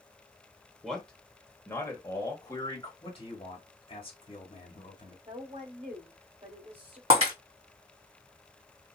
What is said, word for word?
What? Not at all? Queried. What do you want? Asked the old man who opened it. No one knew, but it was...